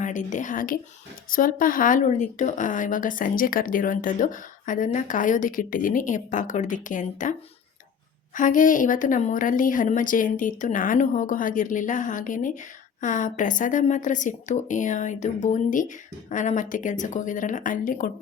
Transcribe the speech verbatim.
ಮಾಡಿದ್ದೆ. ಹಾಗೆ ಸ್ವಲ್ಪ ಹಾಲು ಉಳಿದಿತ್ತು, ಇವಾಗ ಸಂಜೆ ಕರೆದಿರುವಂಥದ್ದು, ಅದನ್ನು ಕಾಯೋದಕ್ಕೆ ಇಟ್ಟಿದ್ದೀನಿ ಎಪ್ಪ ಹಾಕೋದಕ್ಕೆ ಅಂತ. ಹಾಗೆ ಇವತ್ತು ನಮ್ಮೂರಲ್ಲಿ ಹನುಮ ಜಯಂತಿ ಇತ್ತು, ನಾನು ಹೋಗೋ ಹಾಗಿರಲಿಲ್ಲ. ಹಾಗೆಯೇ ಪ್ರಸಾದ ಮಾತ್ರ ಸಿಕ್ತು. ಇದು ಬೂಂದಿ ನಮ್ಮ ಅತ್ತೆ ಕೆಲಸಕ್ಕೆ ಹೋಗಿದ್ರಲ್ಲ ಅಲ್ಲಿ ಕೊಟ್ಟು